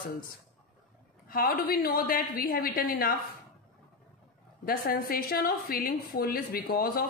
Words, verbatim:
persons. How do we know that we have eaten enough? The sensation of feeling full is because of